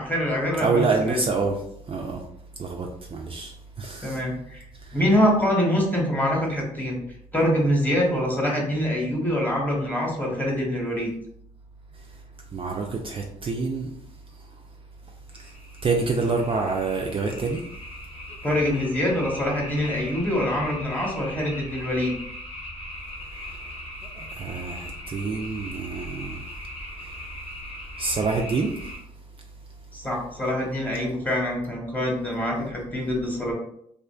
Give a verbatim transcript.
اخر الاجابه او لا النساء اه اه اتلخبطت معلش. تمام. مين هو القائد المسلم في معركة حطين؟ طارق بن زياد ولا صلاح الدين الأيوبي ولا عمرو بن العاص ولا خالد بن الوليد؟ معركة حطين تاني كده الأربع إجابات تاني. طارق بن زياد ولا صلاح الدين الأيوبي ولا عمرو بن العاص ولا خالد بن الوليد؟ حطين صلاح الدين. صح، صلاح الدين الأيوبي فعلا كان قائد معركة حطين ضد الصليبيين.